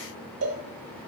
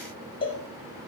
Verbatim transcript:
(no speech)